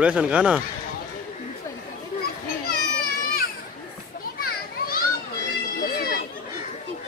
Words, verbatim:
decoration का ना